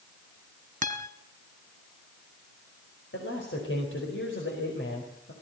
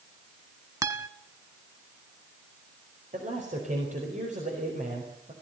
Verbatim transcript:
At last there came to the ears of the ape-man